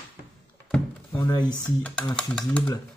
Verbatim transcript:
On a ici un fusible